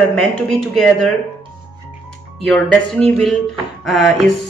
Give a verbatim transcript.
are meant to be together. Your destiny will uh, is